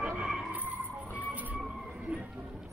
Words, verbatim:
(no speech)